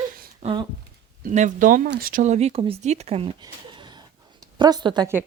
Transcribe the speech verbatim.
не вдома, з чоловіком, з дітками. Просто так, як